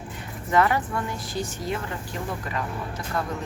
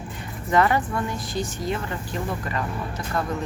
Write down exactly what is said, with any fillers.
Зараз вони шість євро кілограм. Така велика.